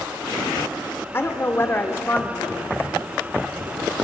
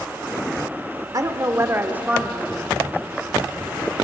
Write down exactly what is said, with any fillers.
I don't know whether I responded to you.